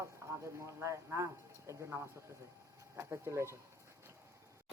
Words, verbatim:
আমাদের মহল্লায় না, এর জন্য নামাজ পড়তেছে, তাতে চলে এসো।